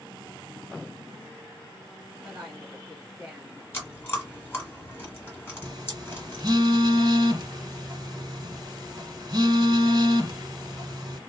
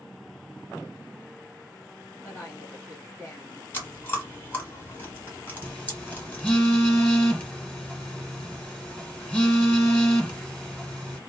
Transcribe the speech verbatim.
And I never put it down.